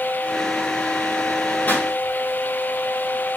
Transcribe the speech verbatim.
(no speech)